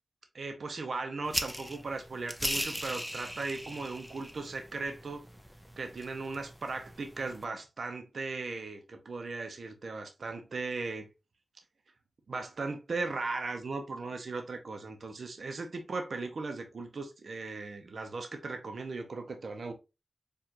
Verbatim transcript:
Eh, pues igual, no, tampoco para spoilearte mucho, pero trata ahí como de un culto secreto que tienen unas prácticas bastante, ¿qué podría decirte? Bastante, bastante raras, ¿no? Por no decir otra cosa. Entonces, ese tipo de películas de cultos, eh, las dos que te recomiendo, yo creo que te van a gustar.